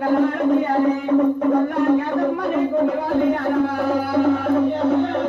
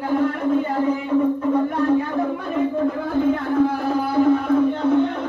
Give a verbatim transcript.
कहानी